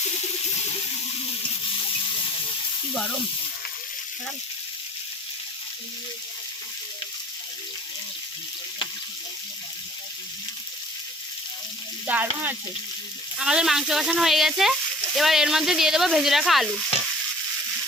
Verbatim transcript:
কি গরম দারুণ আছে। আমাদের মাংস কষানো হয়ে গেছে, এবার এর মধ্যে দিয়ে দেবো ভেজে রাখা আলু।